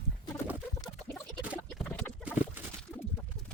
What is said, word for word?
(no speech)